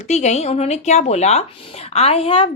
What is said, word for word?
गई, उन्होंने क्या बोला, आई हैव